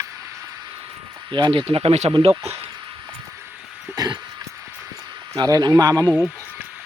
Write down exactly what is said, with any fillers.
Yan, dito na kami sa bundok. Narin ang mama mo.